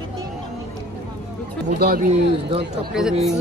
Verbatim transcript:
Abu Dhabi is not